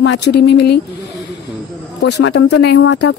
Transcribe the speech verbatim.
माचुरी में मिली। पोस्टमार्टम तो नहीं हुआ था।